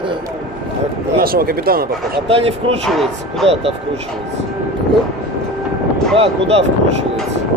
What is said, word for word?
На нашего капитана похож. А та не вкручивается. Куда та вкручивается? А, куда вкручивается?